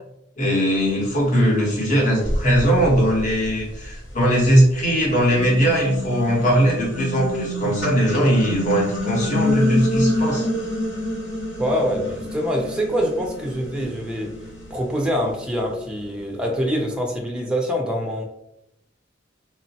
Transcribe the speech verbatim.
Et il faut que le sujet reste présent dans les, dans les esprits, dans les médias. Il faut en parler de plus en plus. Comme ça, les gens ils vont être conscients de, de ce qui se passe. Ouais, ouais, justement, et tu sais quoi, je pense que je vais, je vais proposer un petit, un petit atelier de sensibilisation dans mon,